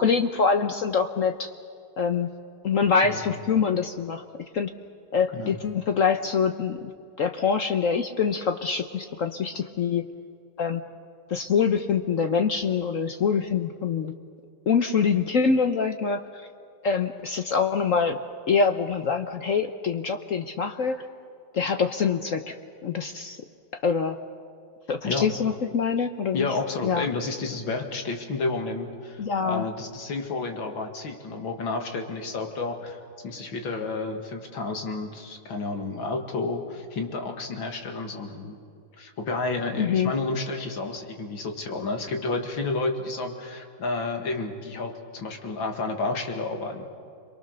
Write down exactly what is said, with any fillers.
Kollegen vor allem sind auch nett, ähm, und man weiß, wofür man das macht. Ich finde, äh, Ja. jetzt im Vergleich zu n der Branche, in der ich bin, ich glaube, das ist wirklich so ganz wichtig, wie, ähm, das Wohlbefinden der Menschen oder das Wohlbefinden von unschuldigen Kindern, sage ich mal, ähm, ist jetzt auch noch mal eher, wo man sagen kann: „Hey, den Job, den ich mache, der hat auch Sinn und Zweck.“ Und das ist oder ver Ja. verstehst du, was ich meine? Oder wie Ja, ich's absolut. ja. Eben, das ist dieses Wertstiftende, wo man eben, Ja. äh, das das Sinnvolle in der Arbeit sieht und am Morgen aufsteht und nicht sagt: „Oh, jetzt muss ich wieder, äh, fünftausend, keine Ahnung, Auto-Hinterachsen herstellen“, sondern wobei, äh, ich Mhm. meine, unterm Strich ist alles irgendwie sozial, ne? Es gibt ja heute viele Leute, die sagen, äh, eben, die halt zum Beispiel auf einer Baustelle arbeiten.